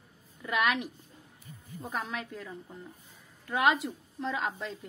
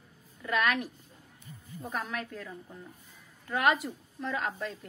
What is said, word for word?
రాణి ఒక అమ్మాయి పేరు అనుకుందాం, రాజు మరో అబ్బాయి పేరు.